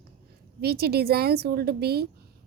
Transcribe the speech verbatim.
Which designs would be